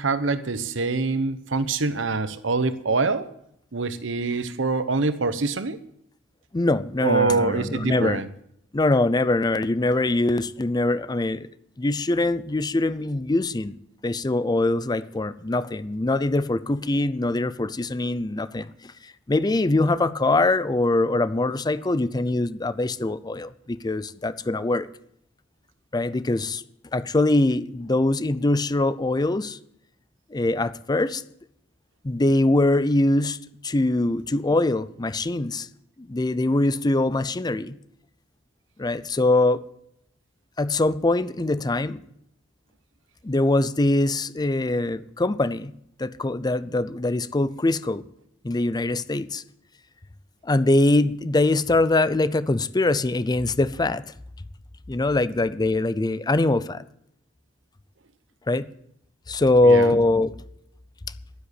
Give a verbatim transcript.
have like the same function as olive oil, which is for only for seasoning, No, no, no, no, no, or no, is it no, never. different? No, no, never, never. You never use. You never. I mean, you shouldn't. You shouldn't be using vegetable oils like for nothing. Not either for cooking, not either for seasoning. Nothing. Maybe if you have a car or or a motorcycle, you can use a vegetable oil because that's gonna work, right? Because actually, those industrial oils uh, at first they were used to to oil machines. They, they were used to oil machinery, right? So at some point in the time, there was this uh, company that, co- that that that is called Crisco in the United States, and they they started a, like a conspiracy against the fat, you know, like like the like the animal fat, right? Yeah. So